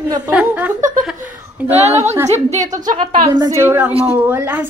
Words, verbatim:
Na to. Wala namang jeep dito, tsaka taxi. Doon na siguro ako mawawala.